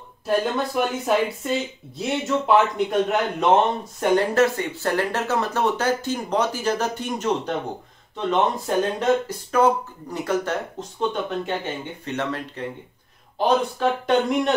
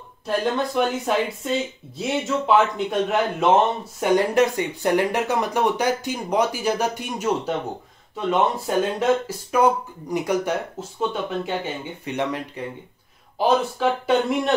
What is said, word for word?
Thalamus वाली side से ये जो पार्ट निकल रहा है लॉन्ग सिलेंडर शेप, सिलेंडर का मतलब होता है थिन, बहुत ही ज्यादा थिन जो होता है वो, तो लॉन्ग सिलेंडर स्टॉक निकलता है, उसको तो अपन क्या कहेंगे, फिलामेंट कहेंगे। और उसका टर्मिनल